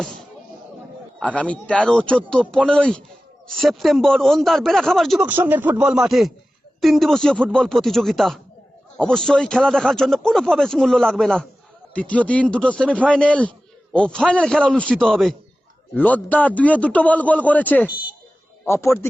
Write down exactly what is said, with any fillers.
আগামী তেরো চোদ্দ পনেরোই সেপ্টেম্বর ওন্দার বেড়াখামার যুবক সংঘের ফুটবল মাঠে তিন দিবসীয় ফুটবল প্রতিযোগিতা। অবশ্যই খেলা দেখার জন্য কোনো প্রবেশ মূল্য লাগবে না। তৃতীয় দিন দুটো সেমিফাইনাল ও ফাইনাল খেলা অনুষ্ঠিত হবে। লোদ্দা দুয়ে দুটো বল গোল করেছে, অপরদিকে